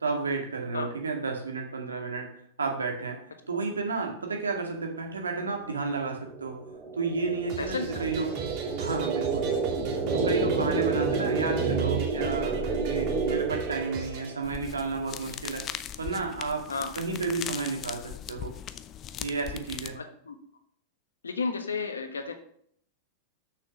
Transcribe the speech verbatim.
तो आप वेट कर रहे हो, हाँ। ठीक है? दस मिनट, पंद्रह मिनट आप बैठे हैं। तो अच्छा। वहीं पे ना पता है क्या कर सकते हैं? बैठे-बैठे ना आप ध्यान लगा सकते हो। तो ये नहीं है जैसे ऐसा कई लोग हाँ, हाँ, बिल्कुल। तो कई लोग बहाने बनाते हैं ना, यार चलो क्या अभी मेरे पास टाइम नहीं है, समय निकालना बहुत मुश्किल है। तो ना आप हाँ। कहीं पे भी समय निकाल सकते हो। ये ऐसी चीज़ है। अ, उम, लेकिन जैसे कहते हैं